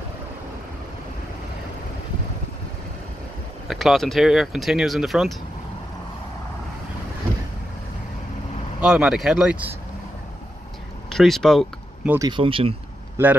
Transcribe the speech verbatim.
The cloth interior continues in the front. Automatic headlights. Three spoke multi-function leather